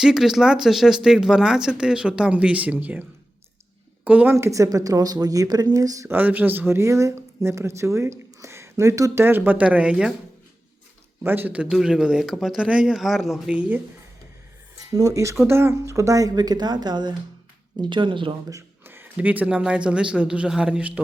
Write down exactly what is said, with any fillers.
Ці крісла це ще з тих дванадцяти, що там вісім є. Колонки це Петро свої приніс, але вже згоріли, не працюють. Ну і тут теж батарея. Бачите, дуже велика батарея, гарно гріє. Ну і шкода, шкода їх викидати, але нічого не зробиш. Дивіться, нам навіть залишили дуже гарні штуки.